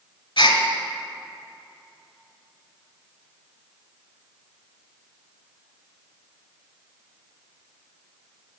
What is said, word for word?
(no speech)